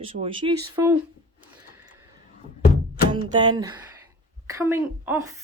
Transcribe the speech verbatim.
is always useful. And then coming off